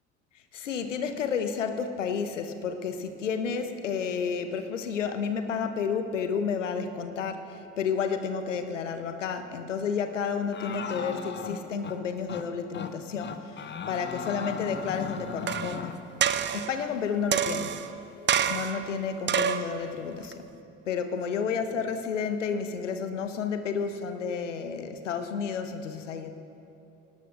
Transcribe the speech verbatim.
Sí, tienes que revisar tus países, porque si tienes, eh, por ejemplo, si yo a mí me paga Perú, Perú me va a descontar, pero igual yo tengo que declararlo acá. Entonces ya cada uno tiene que ver si existen convenios de doble tributación para que solamente declares donde corresponde. España con Perú no lo tiene, no, no tiene convenios de doble tributación. Pero como yo voy a ser residente y mis ingresos no son de Perú, son de Estados Unidos, entonces ahí